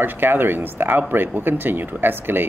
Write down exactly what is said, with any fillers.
large gatherings, the outbreak will continue to escalate.